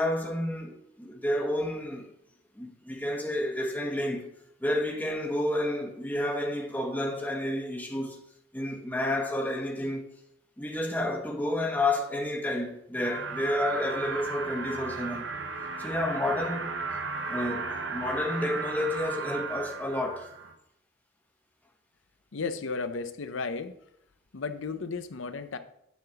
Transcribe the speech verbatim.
have some their own, we can say, different link where we can go and we have any problems and any issues in maths or anything. We just have to go and ask anytime there. They are available for twenty-four seven. So yeah, modern uh, modern technology has helped us a lot. Yes, you are obviously right. But due to this modern ti-